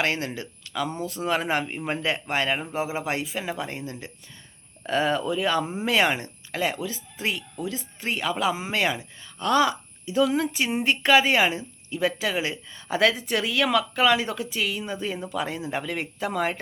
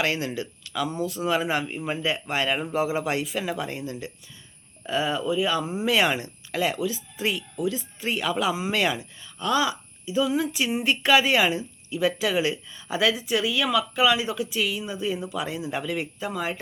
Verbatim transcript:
പറയുന്നുണ്ട്. അമ്മൂസ് എന്ന് പറയുന്ന ഇവൻ്റെ വയനാടൻ ബ്ലോഗറുടെ വൈഫ് തന്നെ പറയുന്നുണ്ട്, ഒരു അമ്മയാണ് അല്ലേ, ഒരു സ്ത്രീ ഒരു സ്ത്രീ അവൾ അമ്മയാണ്. ആ ഇതൊന്നും ചിന്തിക്കാതെയാണ് ഇവറ്റകൾ, അതായത് ചെറിയ മക്കളാണ് ഇതൊക്കെ ചെയ്യുന്നത് എന്ന് പറയുന്നുണ്ട്. അവർ വ്യക്തമായിട്ട്